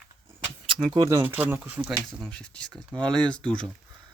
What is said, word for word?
No kurde, mam czarna koszulka, nie chcę tam się wciskać. No ale jest dużo.